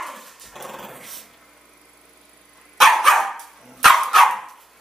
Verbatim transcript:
(no speech)